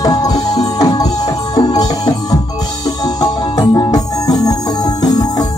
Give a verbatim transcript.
(no speech)